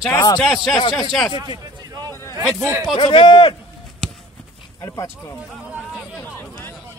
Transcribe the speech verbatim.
Czas, czas, czas, czas, czas. We dwóch, po co we dwóch? Ale patrz to.